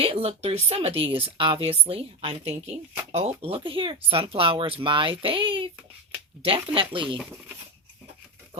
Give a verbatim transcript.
did look through some of these, obviously. I'm thinking, oh, look at here. Sunflowers, my fave. Definitely.